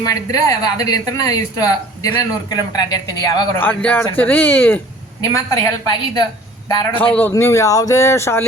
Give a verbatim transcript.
ಮಾಡಿದ್ರೆ ಅದ್ರಲ್ಲಿಂತ ಇಷ್ಟು ದಿನ ನೂರು ಕಿಲೋಮೀಟರ್ ಅಡ್ಡಾಡ್ತೀನಿ. ಯಾವಾಗ ಅಡ್ಡಾಡ್ತೀರಿ? ನಿಮ್ಮ ಹತ್ರ ಹೆಲ್ಪ್ ಆಗಿ ಇದು ಧಾರವಾಡ. ಹೌದೌದು, ನೀವು ಯಾವುದೇ ಶಾಲೆ